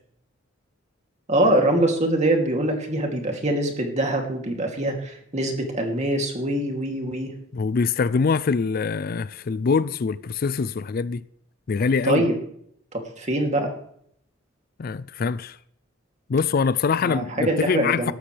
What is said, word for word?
آه، الرملة السودا ديّة بيقول لك فيها بيبقى فيها نسبة دهب وبيبقى فيها نسبة ألماس و، و، و. وبيستخدموها في ال في البوردز والبروسيسورز والحاجات دي. دي غالية قوي. طيب، طب فين بقى؟ آه، تفهمش. بص، هو انا بصراحة انا ما حاجة بتفق تحرق معاك في الدم.